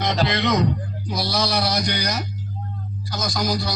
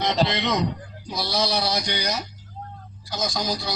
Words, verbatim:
నా పేరు నల్లాల రాజయ్య. కళా సముద్రం